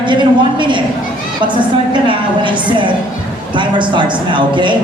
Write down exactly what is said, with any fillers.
Given one minute. Magsa-start ka na when I said timer starts na, okay?